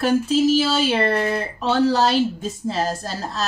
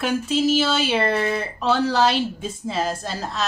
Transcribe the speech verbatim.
continue your online business and